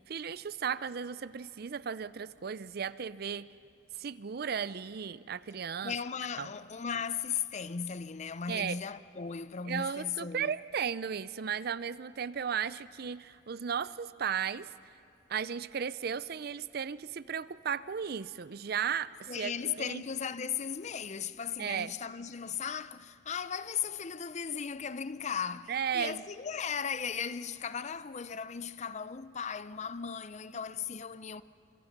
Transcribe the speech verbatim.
Filho, enche o saco, às vezes você precisa fazer outras coisas e a T V segura ali a É criança e tal. uma, uma assistência ali, né? Uma rede de É, apoio para algumas eu super pessoas. entendo isso, mas ao mesmo tempo eu acho que os nossos pais, a gente cresceu sem eles terem que se preocupar com isso. Já se a Sem eles terem que gente. usar desses meios. Tipo assim, a gente É, tava enchendo o saco. Ai, vai ver seu filho do vizinho quer brincar. E é, assim era. E aí a gente ficava na rua. Geralmente ficava um pai, uma mãe, ou então eles se reuniam